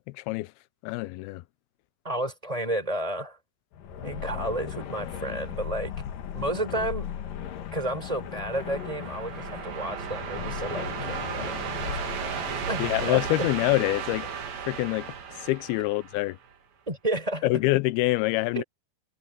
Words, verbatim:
Like twenty, I don't even know. I was playing it uh in college with my friend, but like most of the time, because I'm so bad at that game, I would just have to watch that movie so like you Yeah, well, especially nowadays, like freaking like six year olds are can't. Yeah. so good at the game. Like I have no